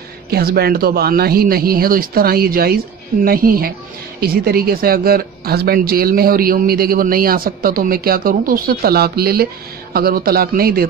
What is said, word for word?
कि हस्बैंड तो अब आना ही नहीं है, तो इस तरह ये जायज़ नहीं है। इसी तरीके से अगर हस्बैंड जेल में है और ये उम्मीद है कि वो नहीं आ सकता तो मैं क्या करूँ, तो उससे तलाक ले ले। अगर वो तलाक नहीं देता